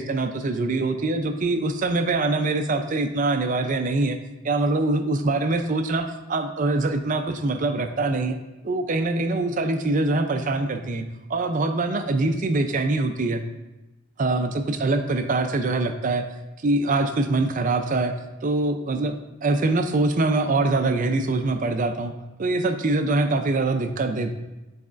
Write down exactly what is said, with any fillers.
नातों से जुड़ी होती है, जो कि उस समय पे आना मेरे हिसाब से इतना अनिवार्य नहीं है, या मतलब उ उस बारे में सोचना अब अ, ज इतना कुछ मतलब रखता नहीं है। तो कहीं न कहीं ना वो सारी चीज़ें जो हैं परेशान करती हैं, और बहुत बार ना अजीब-सी बेचैनी होती है। अ, मतलब कुछ अलग प्रकार से जो है लगता है कि आज कुछ मन खराब सा है, तो मतलब अ, फिर ना सोच में मैं और ज़्यादा गहरी सोच में पड़ जाता हूँ। तो ये सब चीज़ें जो हैं काफ़ी ज़्यादा दिक्कत दे